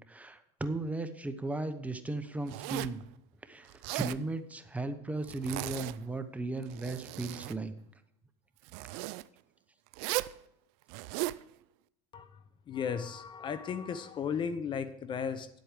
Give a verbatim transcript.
True rest requires distance from screen. Limits help us relearn what real rest feels like. Yes, I think scrolling like rest